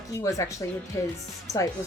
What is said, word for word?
he was actually, his site was